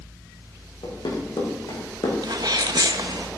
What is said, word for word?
(no speech)